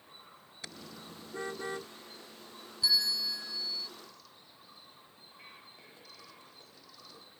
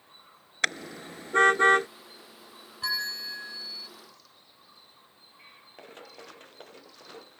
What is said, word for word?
(no speech)